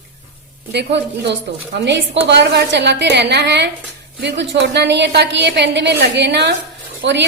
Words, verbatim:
देखो दोस्तों, हमने इसको बार बार चलाते रहना है, बिल्कुल छोड़ना नहीं है, ताकि ये पेंदे में लगे ना और ये